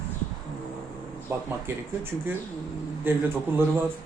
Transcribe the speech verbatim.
bakmak gerekiyor. Çünkü devlet okulları var,